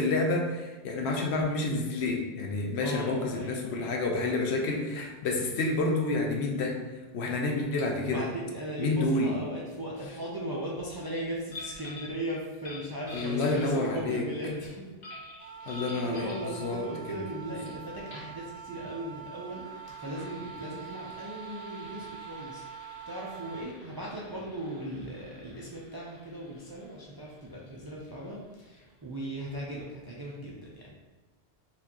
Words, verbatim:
اللعبة يعني ما اعرفش دماغهم مشيت ازاي ليه. يعني ماشي انا اه بنقذ الناس وكل حاجة وبحل مشاكل، بس ستيل برضه يعني مين ده؟ واحنا هنعمل ايه بعد كده؟ وبعدين انا ليه مين بصحى دول؟ اوقات في وقت الحاضر واوقات بصحى بلاقي نفسي في اسكندرية في مش عارف الله خمسة ينور ستة عليك. ميلاد. الله ينور اللي عليك، هو زي ما بالظبط قلت كده. لك ال- انت فاتك احداث كتيرة قوي من الاول، فلازم لازم تلعب اول جزء خالص تعرف هو ايه. هبعت لك برضو ال- الاسم بتاعها كده والرسالة عشان تعرف تبقى تنزلها وتلعبها، وهتعجبك هتعجبك جدا يعني.